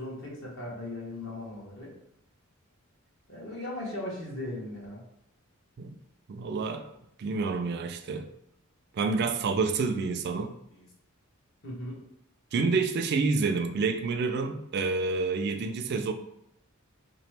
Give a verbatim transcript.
Tek seferde yayınlamamaları. Yani yavaş yavaş izleyelim ya. Valla bilmiyorum ya işte. Ben biraz sabırsız bir insanım. Hı hı. Dün de işte şeyi izledim. Black Mirror'ın eee yedinci sezon